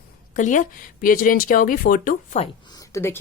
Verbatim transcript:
Clear. PH range क्या होगी, four to five. तो देखिए